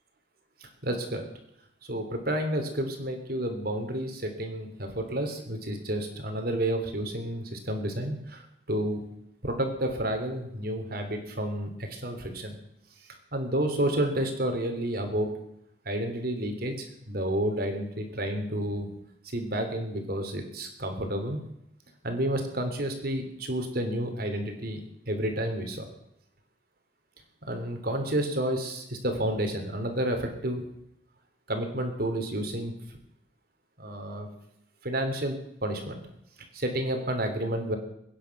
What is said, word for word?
That's correct. So preparing the scripts make you the boundary setting effortless, which is just another way of using system design to protect the fragile new habit from external friction. And those social tests are really about identity leakage, the old identity trying to seep back in because it's comfortable. And we must consciously choose the new identity every time we saw. And conscious choice is the foundation. Another effective commitment tool is using uh, financial punishment, setting up an agreement